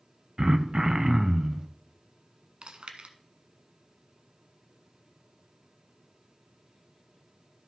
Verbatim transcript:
(no speech)